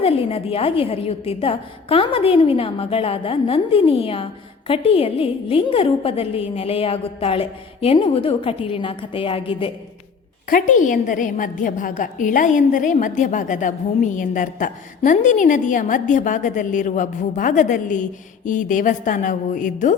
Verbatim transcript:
ದಲ್ಲಿ ನದಿಯಾಗಿ ಹರಿಯುತ್ತಿದ್ದ ಕಾಮಧೇನುವಿನ ಮಗಳಾದ ನಂದಿನಿಯ ಕಟಿಯಲ್ಲಿ ಲಿಂಗ ರೂಪದಲ್ಲಿ ನೆಲೆಯಾಗುತ್ತಾಳೆ ಎನ್ನುವುದು ಕಟೀಲಿನ ಕಥೆಯಾಗಿದೆ. ಕಟಿ ಎಂದರೆ ಮಧ್ಯಭಾಗ, ಇಳ ಎಂದರೆ ಮಧ್ಯಭಾಗದ ಭೂಮಿ ಎಂದರ್ಥ. ನಂದಿನಿ ನದಿಯ ಮಧ್ಯಭಾಗದಲ್ಲಿರುವ ಭೂಭಾಗದಲ್ಲಿ ಈ ದೇವಸ್ಥಾನವು ಇದ್ದು